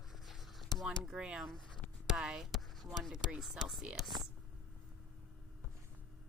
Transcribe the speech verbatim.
one gram by one degree Celsius.